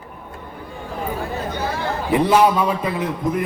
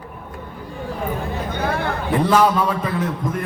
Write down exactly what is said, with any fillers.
எல்லா மாவட்டங்களிலும் புதிய